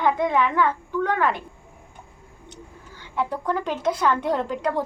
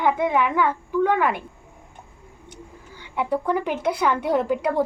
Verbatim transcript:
হাতের রান্না তুলনা নেই। এতক্ষণে পেটটা শান্তি হলো, পেটটা